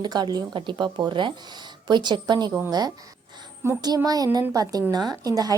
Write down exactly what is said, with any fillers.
ரெண்டு கார்ட்லேயும் கண்டிப்பாக போடுறேன், போய் செக் பண்ணிக்கோங்க. முக்கியமாக என்னன்னு பார்த்தீங்கன்னா இந்த